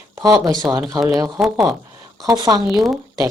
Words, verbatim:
เพราะไปสอนเขาแล้วเขาก็เขาฟังอยู่แต่